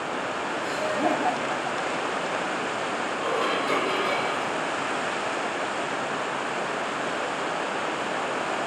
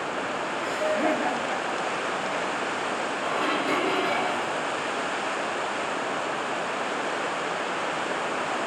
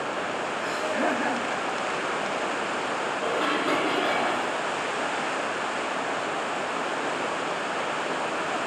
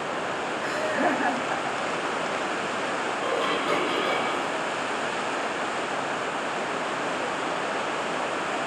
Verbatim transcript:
(no speech)